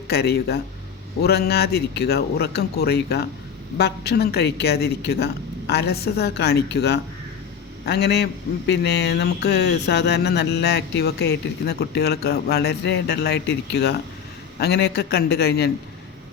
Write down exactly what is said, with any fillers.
കരയുക, ഉറങ്ങാതിരിക്കുക, ഉറക്കം കുറയുക, ഭക്ഷണം കഴിക്കാതിരിക്കുക, അലസത കാണിക്കുക. അങ്ങനെ പിന്നെ നമുക്ക് സാധാരണ നല്ല ആക്റ്റീവൊക്കെ ആയിട്ടിരിക്കുന്ന കുട്ടികളൊക്കെ വളരെ ഡള്ളായിട്ടിരിക്കുക. അങ്ങനെയൊക്കെ കണ്ടു കഴിഞ്ഞാൽ